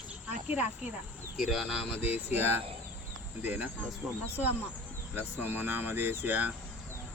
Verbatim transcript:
Akira Akira Akira నామదేశియ అంతేనా లస్వమ్మ లస్వమ్మ నామదేశియ